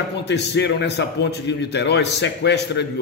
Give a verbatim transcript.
aconteceram nessa ponte Rio-Niterói, sequestro de